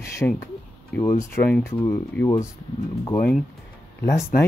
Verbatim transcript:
think he was trying to he was going last night.